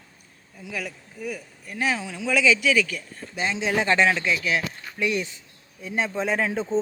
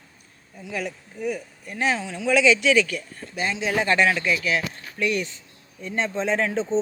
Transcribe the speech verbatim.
எங்களுக்கு என்ன உங்களுக்கு எச்சரிக்கை, பேங்கில் கடன் எடுக்க ப்ளீஸ் என்ன போல் ரெண்டு கூ